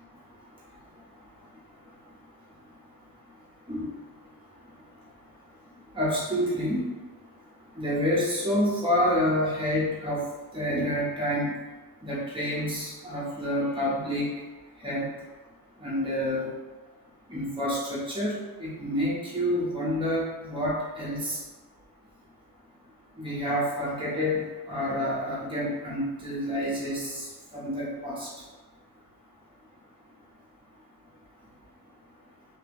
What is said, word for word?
Absolutely. They were so far ahead of their uh, time. The dreams of the public health and uh, infrastructure. It makes you wonder what else we have forgotten or uh, again utilizes from the past.